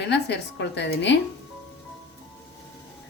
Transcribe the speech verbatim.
ಸೇರಿಸ್ಕೊಳ್ತಾ ಇದ್ದೀನಿ.